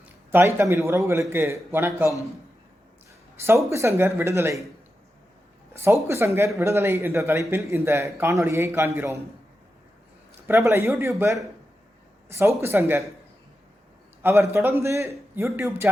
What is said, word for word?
தாய் தமிழ் உறவுகளுக்கு வணக்கம். சவுக்கு சங்கர் விடுதலை சவுக்கு சங்கர் விடுதலை என்ற தலைப்பில் இந்த காணொளியை காண்கிறோம். பிரபல யூடியூபர் சவுக்கு சங்கர் அவர் தொடர்ந்து யூடியூப்